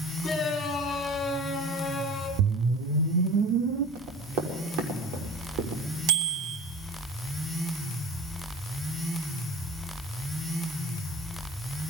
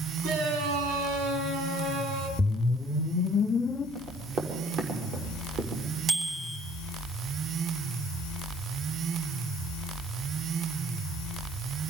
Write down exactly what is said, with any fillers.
(no speech)